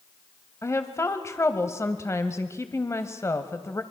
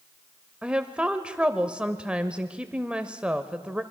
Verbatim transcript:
I have found trouble sometimes in keeping myself at the right